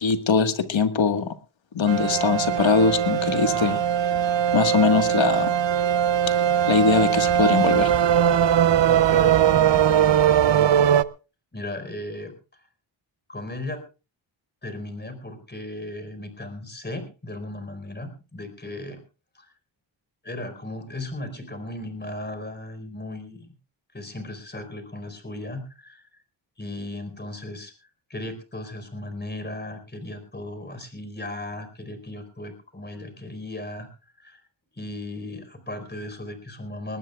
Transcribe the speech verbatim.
Y todo este tiempo donde estaban separados, como que le diste más o menos la, la idea de que se podrían volver. Mira, eh, con ella terminé porque me cansé de alguna manera de que era como, es una chica muy mimada y muy, que siempre se sale con la suya, y entonces quería que todo sea a su manera, quería todo así ya, quería que yo actúe como ella quería, y aparte de eso de que su mamá